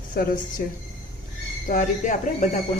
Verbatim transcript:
સરસ છે. તો આ રીતે આપણે બધા કોને